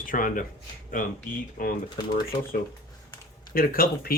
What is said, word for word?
trying to um, eat on the commercial. So get a couple pieces.